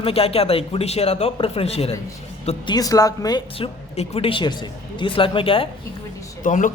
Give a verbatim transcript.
में क्या क्या आता है, इक्विटी शेयर आता है और प्रेफरेंस शेयर है। तो तीस लाख में सिर्फ इक्विटी शेयर से, तीस लाख में क्या है, तो हम लोग